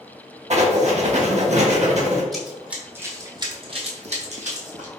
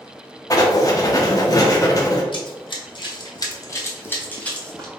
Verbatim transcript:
(no speech)